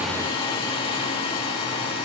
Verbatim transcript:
(no speech)